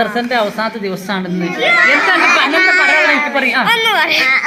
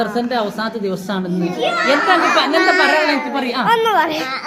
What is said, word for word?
ദർശന്റെ അവസാനത്തെ ദിവസമാണെന്ന്. എന്താണ് ഇപ്പൊ അങ്ങനത്തെ പറയാൻ എനിക്ക് പറയാം.